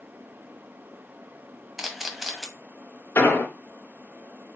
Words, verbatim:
(no speech)